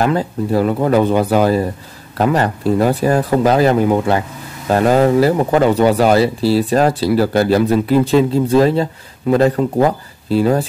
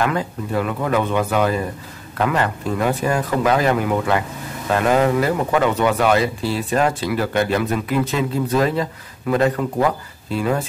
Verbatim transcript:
Cắm đấy, bình thường nó có đầu rùa rời cắm vào thì nó sẽ không báo E mười một này, và nó nếu mà có đầu rùa rời ấy, thì sẽ chỉnh được điểm dừng kim trên kim dưới nhé, nhưng mà đây không có thì nó